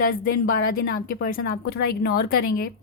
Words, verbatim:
दस दिन बारह दिन आपके पर्सन आपको थोड़ा इग्नोर करेंगे,